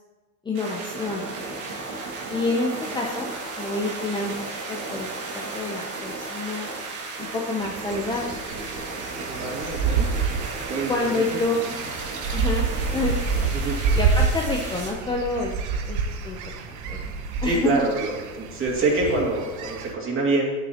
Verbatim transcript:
innovación. Y en este caso me voy inclinando por el caso de la cocina un poco más saludable. Cuando yo, ajá, y aparte rico, no solo es, es, es, es. Sí, claro, sé, sé que cuando se cocina bien